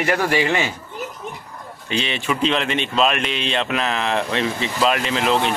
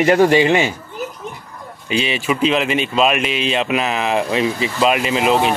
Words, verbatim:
तो देख लें, ये छुट्टी वाले दिन इकबाल डे, या अपना इकबाल डे में लोग